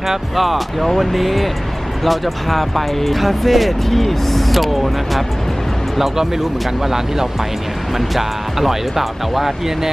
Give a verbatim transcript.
ครับก็เดี๋ยววันนี้เราจะพาไปคาเฟ่ที่โซลนะครับเราก็ไม่รู้เหมือนกันว่าร้านที่เราไปเนี่ยมันจะอร่อยหรือเปล่าแต่ว่าที่แน่